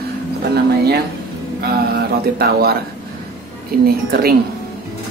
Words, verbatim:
apa namanya uh, roti tawar ini kering.